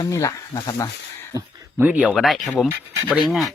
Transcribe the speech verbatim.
นี่แหละนะครับนะมือเดียวก็ได้ครับผมบริง่าย